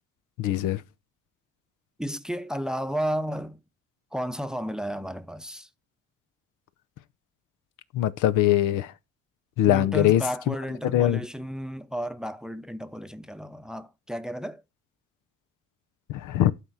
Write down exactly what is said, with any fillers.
जी sir. इसके अलावा कौन सा फॉर्मूला है हमारे पास? मतलब ये न्यूटन्स लैग्रेंज की बैकवर्ड बात कर रहे हैं? इंटरपोलेशन और बैकवर्ड इंटरपोलेशन के अलावा, हाँ क्या कह रहे थे?